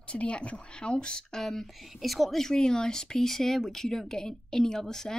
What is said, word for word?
to the actual house. Um, it's got this really nice piece here, which you don't get in any other set.